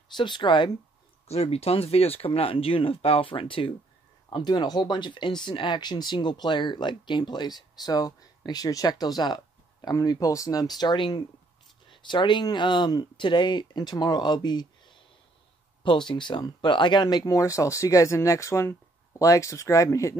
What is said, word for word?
subscribe, because there'll be tons of videos coming out in June of Battlefront two. I'm doing a whole bunch of instant action single player like gameplays, so make sure to check those out. I'm gonna be posting them starting starting um today and tomorrow. I'll be posting some, but I gotta make more, so I'll see you guys in the next one. Like, subscribe, and hit